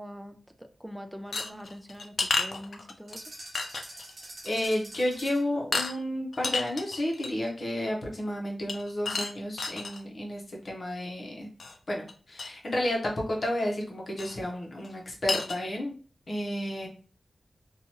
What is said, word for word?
a, como a tomarle más atención a los pequeños y todo eso? Eh, yo llevo un par de años, sí, diría que aproximadamente unos dos años en, en este tema de, bueno, en realidad tampoco te voy a decir como que yo sea un- una experta en, eh,